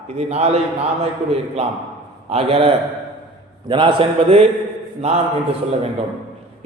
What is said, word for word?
இது நாளை நாமை கூட இருக்கலாம். ஆகிய ஜனாசா என்பது நாம் என்று சொல்ல வேண்டும்.